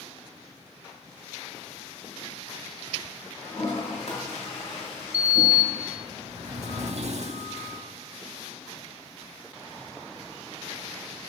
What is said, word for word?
(no speech)